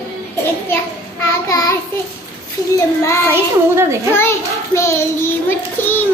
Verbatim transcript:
आकाश film सही smooth है। मेरी मुट्ठी